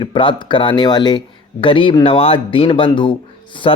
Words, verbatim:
प्राप्त कराने वाले गरीब नवाज दीनबंधु